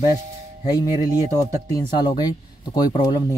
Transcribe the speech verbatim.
Best है ही मेरे लिए। तो अब तक तीन साल हो गए तो कोई प्रॉब्लम नहीं।